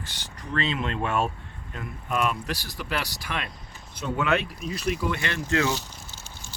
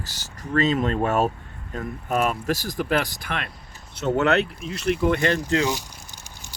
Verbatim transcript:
extremely well, and um, this is the best time. So what I usually go ahead and do